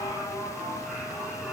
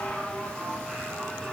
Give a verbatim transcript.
(no speech)